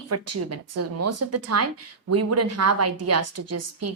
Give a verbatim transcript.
for two minutes. So most of the time, we wouldn't have ideas to just speak